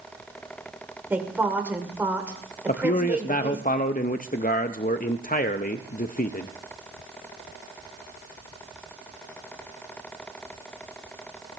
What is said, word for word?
They fought and fought. A furious battle followed in which the Guards were entirely defeated.